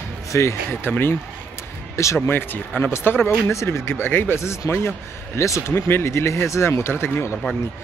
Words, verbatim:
في التمرين اشرب ميه كتير. انا بستغرب قوي الناس اللي بتبقى جايبه ازازه ميه اللي هي ستمية مللي دي، اللي هي ازازه ام تلاتة جنيه ولا اربعة جنيه.